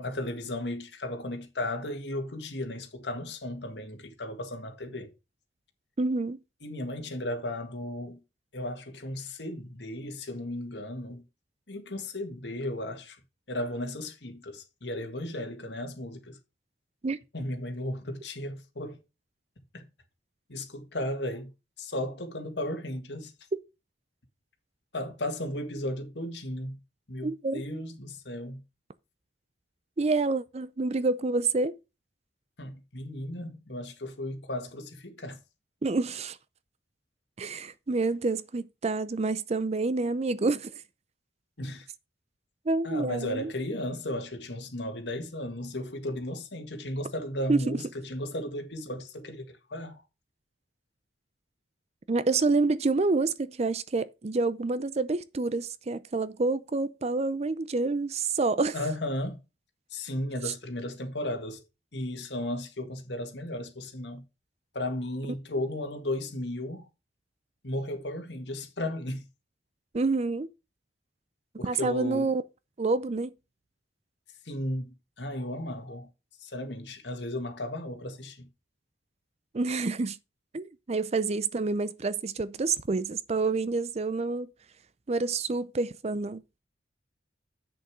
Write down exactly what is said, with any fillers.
a televisão meio que ficava conectada e eu podia, né, escutar no som também o que estava passando na T V. Uhum. E minha mãe tinha gravado, eu acho que um C D, se eu não me engano. Meio que um C D, eu acho. Gravou nessas fitas. E era evangélica, né, as músicas. E minha mãe no outro dia foi escutar, velho, só tocando Power Rangers. Passando o episódio todinho. Meu Deus do céu. E ela não brigou com você? Hum, menina, eu acho que eu fui quase crucificado. Meu Deus, coitado, mas também, né, amigo? Ah, mas eu era criança, eu acho que eu tinha uns nove, dez anos. Eu fui todo inocente, eu tinha gostado da música, eu tinha gostado do episódio, só queria gravar. Eu só lembro de uma música que eu acho que é de alguma das aberturas, que é aquela Go Go Power Rangers só. Aham. Sim, é das primeiras temporadas. E são as que eu considero as melhores, por sinal. Pra mim, entrou no ano dois mil, morreu Power Rangers, pra mim. Uhum. Porque Passava eu. no Globo, né? Sim. Ah, eu amava. Sinceramente. Às vezes eu matava a aula pra assistir. Aí eu fazia isso também, mas pra assistir outras coisas. Power Rangers eu não, não era super fã, não.